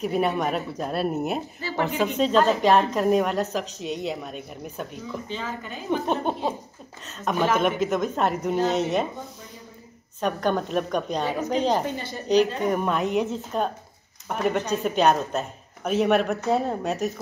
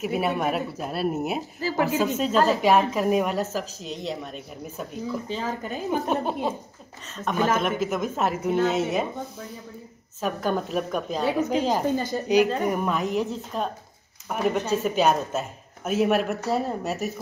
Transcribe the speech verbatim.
के बिना हमारा गुजारा नहीं है। और सबसे ज्यादा प्यार करने वाला शख्स यही है हमारे घर में, सभी को प्यार करे मतलब की। अब मतलब की तो भाई सारी दुनिया ही है, सबका मतलब का प्यार है भैया। एक माई है जिसका अपने बच्चे से प्यार होता है, और ये हमारा बच्चा है ना, मैं तो इसको